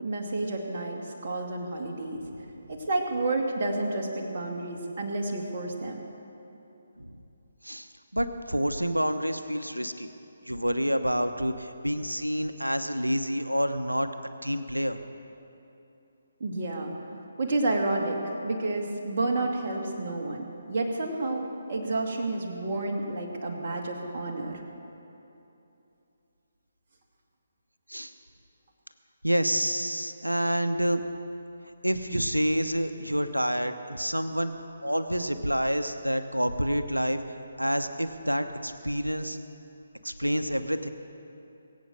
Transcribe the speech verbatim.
message at nights, calls on holidays. It's like work doesn't respect boundaries unless you force them. But forcing boundaries feels risky. You worry about uh, being seen as lazy or not a team player. Yeah, which is ironic because burnout helps no one. Yet somehow, exhaustion is worn like a badge of honor. Yes, and uh, if you says you're tired, someone always replies that corporate life as if that experience explains everything.